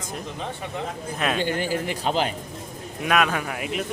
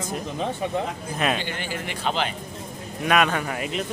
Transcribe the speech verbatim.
হ্যাঁ, এটা খাবায় না না না এগুলো তো